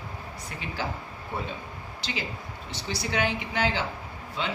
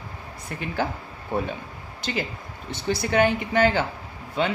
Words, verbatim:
Second का column, ठीक है। तो इसको इससे कराएंगे कितना आएगा वन